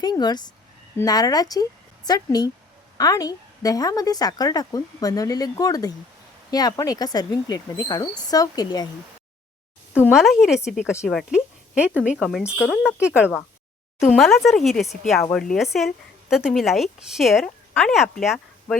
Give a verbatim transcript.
Fingers, नारळाची चटणी आणि दह्यामध्ये साखर टाकून बनवलेले गोड दही हे आपण एका सर्विंग प्लेटमध्ये काढून सर्व केली आहे. तुम्हाला ही रेसिपी कशी वाटली हे तुम्ही कमेंट्स करून नक्की कळवा. तुम्हाला जर ही रेसिपी आवडली असेल तर तुम्ही लाईक, शेअर आणि आपल्या